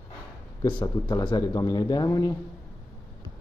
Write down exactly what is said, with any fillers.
Questa è tutta la serie Uomini e Demoni.